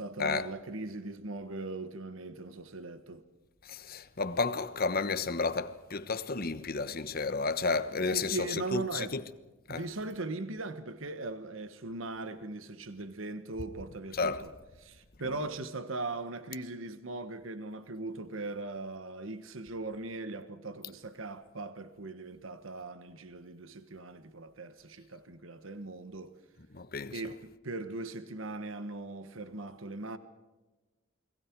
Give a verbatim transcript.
Eh. La crisi di smog ultimamente, non so se hai letto. Ma Bangkok a me mi è sembrata piuttosto limpida, sincero, eh. Cioè, nel Sì, senso, sì, se no, no, tu, no, se è- tu, di eh, solito è limpida anche perché è, è sul mare, quindi se c'è del vento porta via certo. tutto. Però c'è stata una crisi di smog che non ha piovuto per eh, X giorni e gli ha portato questa cappa, per cui è diventata nel giro di due settimane tipo la terza città più inquinata del mondo. Ma E pensa. per due settimane hanno fermato le macchine